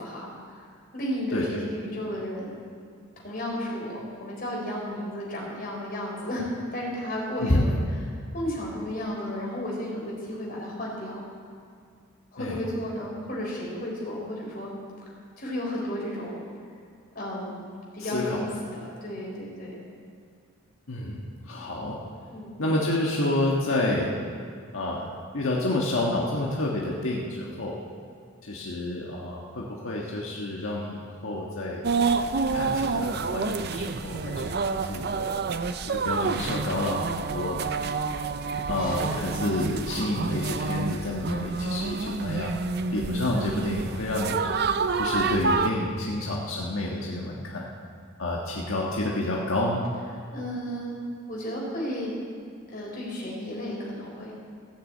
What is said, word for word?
好，另一个平对。行宇宙的人，同样是我，我们叫一样的名字，长一样的样子，但是他过成梦想中的样子了，然后我现在有个机会把它换掉。会不会哎。做呢？或者谁会做？或者说，就是有很多这种，嗯，比较有意思考。思的，对对对。嗯，好。嗯。那么就是说在，啊，遇到这么烧脑、这么特别的电影之后，其实，啊，会不会就是让你以后在看这个我的电影的时候，会让你想到了很多，啊，来自新颖的一些片子在里面其实也就那样，比不上这部电影会让你就是对于电影欣赏审美的这个门槛，啊，提高提得比较高呢？嗯，我觉得会，呃，对于悬疑类可能会。